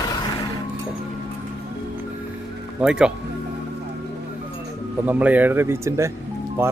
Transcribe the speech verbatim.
നോയിക്കോ. അപ്പം നമ്മൾ ഏഴര ബീച്ചിൻ്റെ